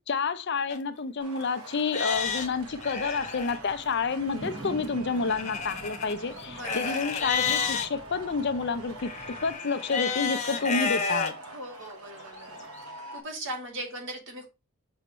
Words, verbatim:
ज्या शाळेंना तुमच्या मुलाची अ, गुणांची कदर असेल ना, त्या शाळेंमध्येच तुम्ही तुमच्या मुलांना टाकलं पाहिजे. जेणेकरून शाळेतले शिक्षक पण तुमच्या मुलांकडे तितकंच लक्ष देतील जितकं तुम्ही देत आहात. हो, हो. बरोबर, बरोबर. खूपच छान म्हणजे एकंदरीत तुम्ही